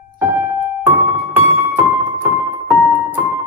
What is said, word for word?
(no speech)